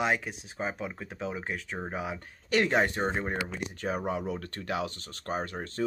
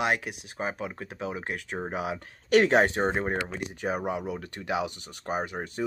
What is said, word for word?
like and subscribe button, click the bell notification turn on. If you guys are doing it, we need to uh, roll to two thousand subscribers very soon.